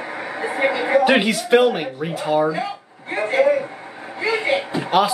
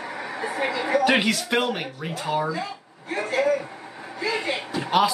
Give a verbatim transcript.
Dude, he's filming, retard. Awesome.